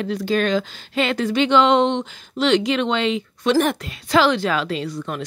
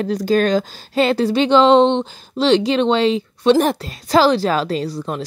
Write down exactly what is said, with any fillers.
This girl had this big old little getaway for nothing. Told y'all things was gonna